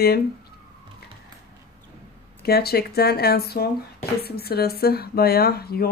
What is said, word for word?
Gerçekten en son kesim sırası bayağı yoğun.